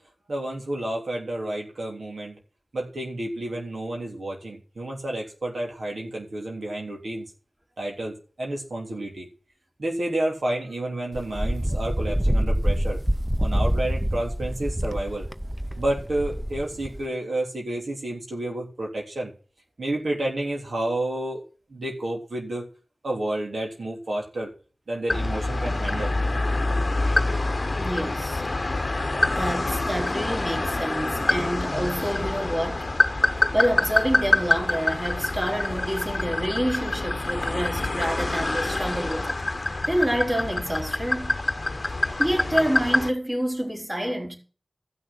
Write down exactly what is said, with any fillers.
The ones who laugh at the right co- moment but think deeply when no one is watching. Humans are expert at hiding confusion behind routines, titles, and responsibility. They say they are fine even when the minds are collapsing under pressure. On our planet, transparency is survival. But uh, here, secre- uh, secrecy seems to be a protection. Maybe pretending is how they cope with the, a world that's moved faster than their emotion can handle. Yes, that's, that really makes sense. And also, you know what? While observing them longer, I have started noticing their relationships with rest rather than the struggle with it. They lie down exhausted, yet their minds refuse to be silent.